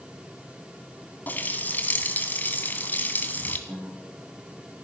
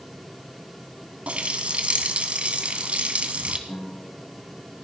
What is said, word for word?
(no speech)